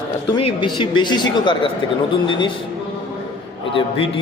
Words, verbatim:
তুমি বেশি বেশি শিখো কার কাছ থেকে নতুন জিনিস? এই যে ভিডিও